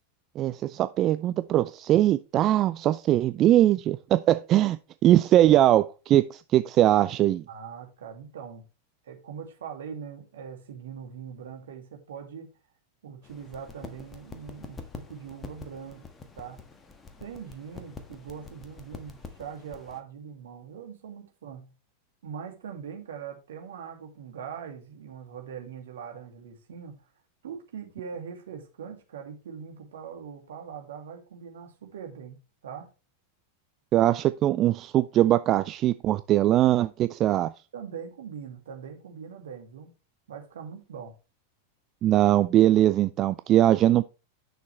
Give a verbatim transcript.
É, você só pergunta pra você e tal, só cerveja. E sem álcool, o que, que, que que você acha aí? Ah, cara, então, é, como eu te falei, né, é, seguindo o vinho branco aí, você pode utilizar também um, um suco de uva branco, tá? Tem vinhos que gostam de um vinho chá gelado de limão. Eu não sou muito fã. Mas também, cara, até uma água com gás e umas rodelinhas de laranja ali assim, ó, tudo que, que é refrescante, cara, e que limpa o, pa- o paladar vai combinar super bem, tá? Você acha que um, um suco de abacaxi com hortelã, o que, que você acha? Também combina, também combina bem, viu? Vai ficar muito bom. Não, beleza então, porque a gente não